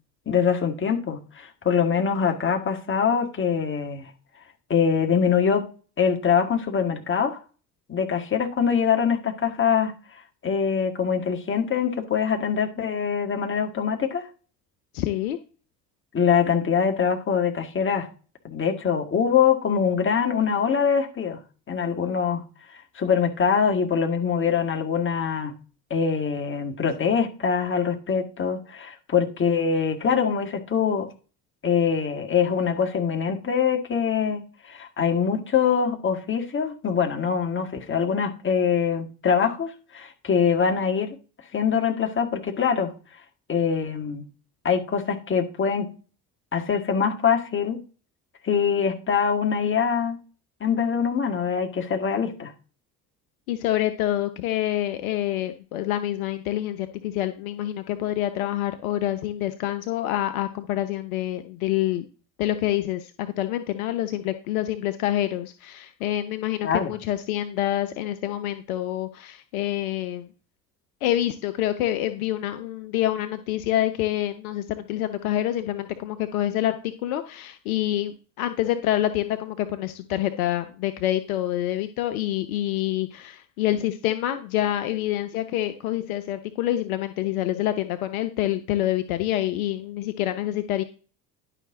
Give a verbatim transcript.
desde hace un tiempo. Por lo menos acá ha pasado que eh, disminuyó el trabajo en supermercados de cajeras cuando llegaron estas cajas eh, como inteligentes en que puedes atender de, de manera automática. Sí. La cantidad de trabajo de cajeras, de hecho, hubo como un gran, una ola de despidos en algunos supermercados y por lo mismo hubieron algunas eh, protestas al respecto, porque, claro, como dices tú, eh, es una cosa inminente que hay muchos oficios, bueno, no, no oficios, algunos eh, trabajos que van a ir siendo reemplazados porque, claro, eh, hay cosas que pueden hacerse más fácil si está una I A en vez de un humano, ¿eh? Hay que ser realistas. Y sobre todo que eh, pues la misma inteligencia artificial me imagino que podría trabajar horas sin descanso a, a comparación de, del- de lo que dices actualmente, ¿no? Los simple- los simples cajeros. Eh, me imagino que Claro. muchas tiendas en este momento eh, he visto, creo que eh, vi una, un día una noticia de que no se están utilizando cajeros, simplemente como que coges el artículo y antes de entrar a la tienda como que pones tu tarjeta de crédito o de débito y, y, y el sistema ya evidencia que cogiste ese artículo y simplemente si sales de la tienda con él te, te lo debitaría y, y ni siquiera necesitaría